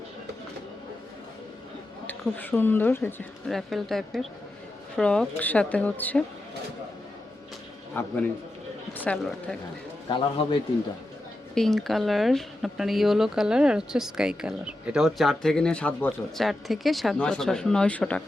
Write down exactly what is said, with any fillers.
খুব সুন্দর, এই যে র্যাফেল টাইপের ফ্রক, সাথে হচ্ছে আফগানি সালোয়ার থাকবে। কালার হবে তিনটা, পিঙ্ক কালার, আপনার ইয়েলো কালার আর হচ্ছে স্কাই কালার। এটা হচ্ছে চার থেকে নিয়ে সাত বছর, চার থেকে সাত বছর, নয়শো টাকা।